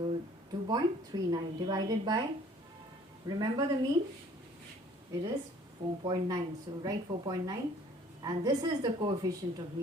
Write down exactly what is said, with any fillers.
So two point three nine divided by, remember the mean, it is four point nine. So write four point nine, and this is the coefficient of mean.